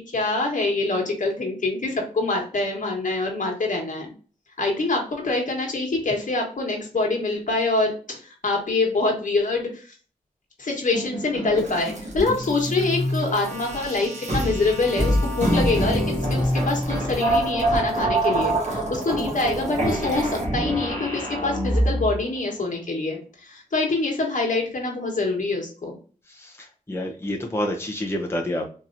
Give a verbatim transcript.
क्या है ये लॉजिकल थिंकिंग कि सबको मानता है, मानना है और मानते रहना है। आई थिंक आपको ट्राई करना चाहिए कि कैसे आपको नेक्स्ट बॉडी मिल पाए और आप ये बहुत वियर्ड सिचुएशन से निकल पाए। मतलब आप सोच रहे हैं एक आत्मा का लाइफ कितना मिजरेबल है, उसको भूख लगेगा लेकिन उसके उसके पास तो शरीर ही नहीं है खाना खाने के लिए, उसको नींद आएगा बट वो सो सकता ही नहीं है क्योंकि उसके पास फिजिकल बॉडी नहीं है सोने के लिए। तो आई थिंक ये सब हाईलाइट करना बहुत जरूरी है उसको। यार ये तो बहुत अच्छी चीजें बता दी आप